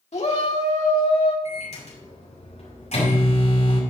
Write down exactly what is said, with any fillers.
(no speech)